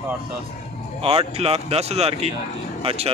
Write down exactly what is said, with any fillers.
आठ लाख दस हज़ार की। अच्छा